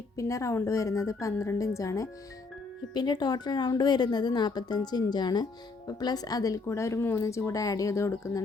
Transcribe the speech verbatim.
ഹിപ്പിൻ്റെ round വരുന്നത് പന്ത്രണ്ട് ഇഞ്ചാണ്. ഹിപ്പിൻ്റെ ടോട്ടൽ റൗണ്ട് വരുന്നത് നാൽപ്പത്തഞ്ച് ഇഞ്ചാണ്. അപ്പോൾ പ്ലസ് അതിൽ കൂടെ ഒരു മൂന്നിഞ്ച് കൂടെ ആഡ് ചെയ്ത് കൊടുക്കുന്നുണ്ട്.